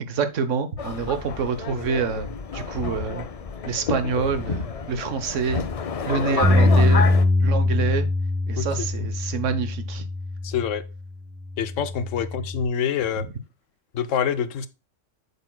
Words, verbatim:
Exactement. En Europe, on peut retrouver euh, du coup euh, l'espagnol, le, le français, le néerlandais, l'anglais, et ça, Ok, c'est c'est magnifique. c'est vrai. Et je pense qu'on pourrait continuer euh, de parler de tout,